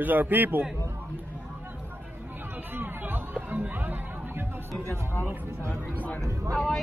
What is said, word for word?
Here's our people. How are you?